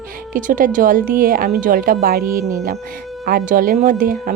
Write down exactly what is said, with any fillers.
কিছুটা জল দিয়ে আমি জলটা বাড়িয়ে নিলাম আর জলের মধ্যে